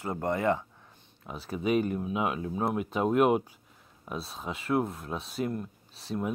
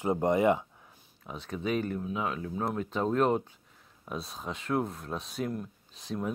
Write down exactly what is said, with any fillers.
לבעיה. אז כדי למנוע, למנוע מטעויות, אז חשוב לשים סימנים